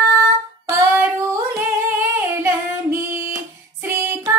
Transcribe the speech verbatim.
పరులేలని శ్రీకా